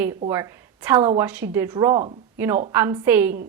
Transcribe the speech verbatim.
or tell her what she did wrong. You know, I'm saying